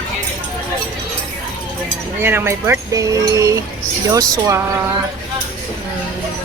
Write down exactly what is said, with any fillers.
Ayan ang may birthday, Joshua.